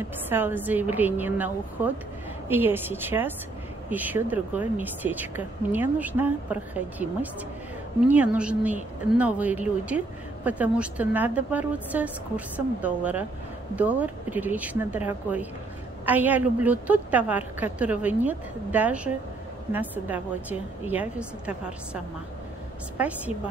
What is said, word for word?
Написала заявление на уход, и я сейчас ищу другое местечко. Мне нужна проходимость, мне нужны новые люди, потому что надо бороться с курсом доллара. Доллар прилично дорогой. А я люблю тот товар, которого нет даже на садоводе. Я везу товар сама. Спасибо.